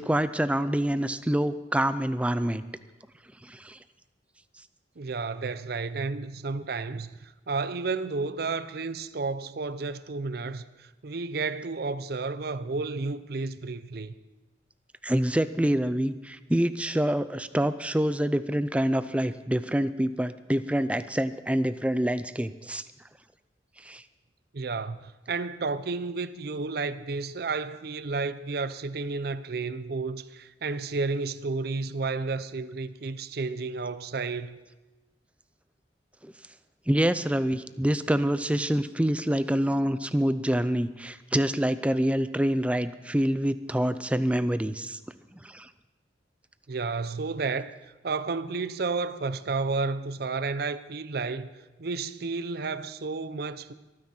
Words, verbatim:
quiet surrounding and a slow, calm environment. Yeah, that's right. And sometimes, uh, even though the train stops for just two minutes, we get to observe a whole new place briefly. Exactly, Ravi. Each sho- stop shows a different kind of life, different people, different accent, and different landscapes. Yeah, and talking with you like this, I feel like we are sitting in a train coach and sharing stories while the scenery keeps changing outside. Yes, Ravi, this conversation feels like a long, smooth journey, just like a real train ride filled with thoughts and memories. Yeah, so that uh, completes our first hour, Tushar, and I feel like we still have so much